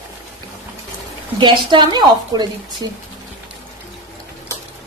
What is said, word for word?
গ্যাসটা আমি অফ করে দিচ্ছি।